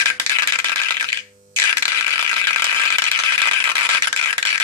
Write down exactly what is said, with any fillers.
(no speech)